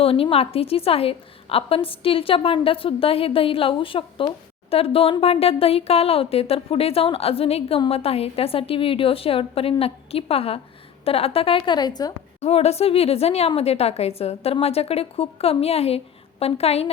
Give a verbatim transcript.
दोन्ही मातीचीच आहेत. आपण स्टीलच्या भांड्यात सुद्धा हे दही लावू शकतो. तर दोन भांड्यात दही का लावते, तर पुढे जाऊन अजून एक गंमत आहे, त्यासाठी व्हिडिओ शेवटपर्यंत नक्की पहा. तर आता काय करायचं, थोडंसं विरजण यामध्ये टाकायचं. तर माझ्याकडे खूप कमी आहे, पण काही नाही.